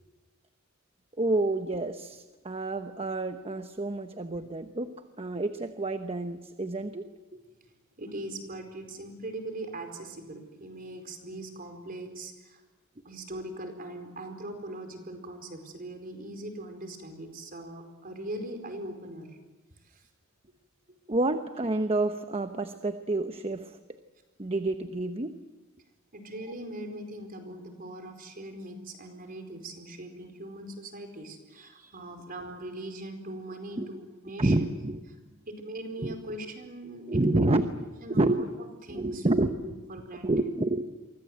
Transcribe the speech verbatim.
Oh, yes. I've heard uh, so much about that book. Uh, it's a quiet dance, isn't it? It is, but it's incredibly accessible. He makes these complex historical and anthropological concepts really easy to understand. It's uh, a really eye opener. What kind of uh, perspective shift did it give you? It really made me think about the power of shared myths and narratives in shaping human societies, uh, from religion to money to nations. It made me a question. It made me question a lot of things we take for granted.